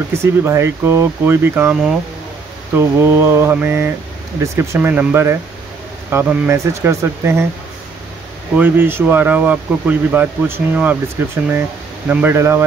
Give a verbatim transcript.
किसी भी भाई को कोई भी काम हो तो वो हमें डिस्क्रिप्शन में नंबर है, आप हमें मैसेज कर सकते हैं। कोई भी इशू आ रहा हो, आपको कोई भी बात पूछनी हो, आप डिस्क्रिप्शन में नंबर डला हुआ है।